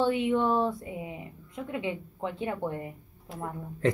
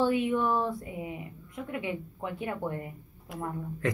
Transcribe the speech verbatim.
códigos, eh, yo creo que cualquiera puede tomarlo.